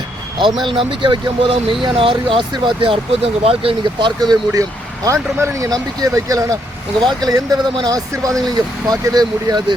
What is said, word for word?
அவர் மேலே நம்பிக்கை வைக்கும் போதும் மெய்யான ஆறு ஆசீர்வாதத்தை அற்புதம் உங்கள் வாழ்க்கையில் நீங்கள் பார்க்கவே முடியும். ஆண்டவர் மேலே நீங்கள் நம்பிக்கையை வைக்கலைன்னா உங்கள் வாழ்க்கையில் எந்த விதமான ஆசீர்வாதங்களும் நீங்கள் பார்க்கவே முடியாது.